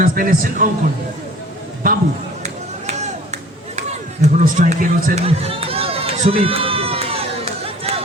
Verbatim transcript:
রাস্তায় এসেছেন অঙ্কন বাবু, এখনো স্ট্রাইকে রয়েছেন সুমিত।